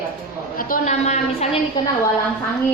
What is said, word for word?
Atau nama misalnya dikenal Walang Sangit.